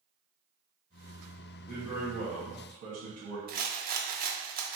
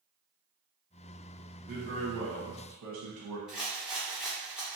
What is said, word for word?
Did very well, especially toward